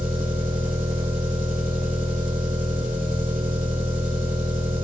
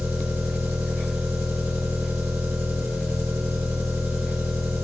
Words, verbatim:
(no speech)